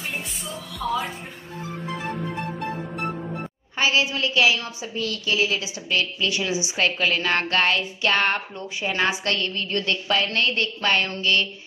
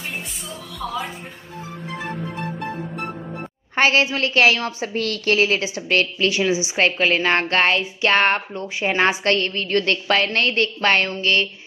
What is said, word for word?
feeling so hot. Hi guys, मैं लेके आई हूँ आप सभी के लिए latest update. Please channel subscribe कर लेना। गाइज, क्या आप लोग शहनाज का ये वीडियो देख पाए? नहीं देख पाए होंगे।